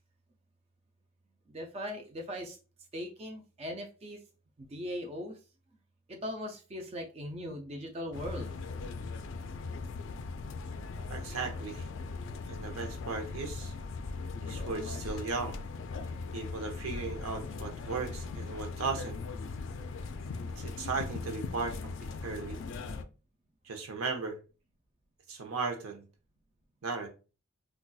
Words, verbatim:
DeFi, DeFi staking, N F Ts, DAOs, it almost feels like a new digital world. Exactly. And the best part is, this world's still young. People are figuring out what works and what doesn't. It's exciting to be part of it early. Just remember, it's a marathon, not a